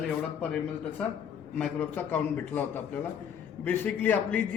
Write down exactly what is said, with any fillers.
एवढा पर M L त्याचा मायक्रोबचा count भेटला होता आपल्याला. बेसिकली आपली जी